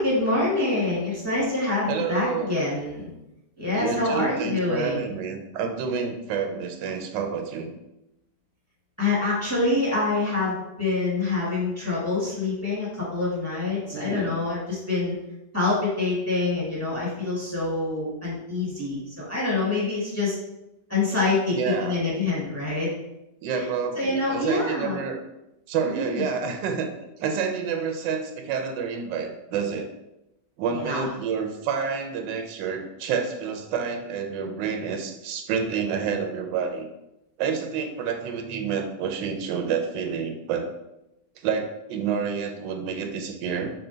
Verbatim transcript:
Good morning. It's nice to have you back Hello. again. Yes, You how too. are you Thanks for having doing? me. I'm doing fabulous. Thanks. How about you? I actually I have been having trouble sleeping a couple of nights. I don't know. I've just been palpitating and you know, I feel so uneasy. So I don't know, maybe it's just anxiety kicking Yeah. in again, right? Yeah, So you probably. know, Anxiety yeah. never. Sorry. Yeah, Mm, yeah. Anxiety never sends a calendar invite, does it? One minute yeah. you're fine, the next your chest feels tight and your brain is sprinting ahead of your body. I used to think productivity meant pushing through that feeling, but like ignoring it would make it disappear.